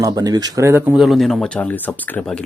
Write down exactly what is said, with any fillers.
ಬನ್ನಿ ವೀಕ್ಷಕರೇ, ಇದಕ್ಕೆ ಮೊದಲು ನೀವು ನಮ್ಮ ಚಾನಲ್ಗೆ ಸಬ್ಸ್ಕ್ರೈಬ್ ಆಗಿಲ್ಲ